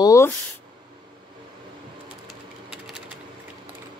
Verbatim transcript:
Wolf.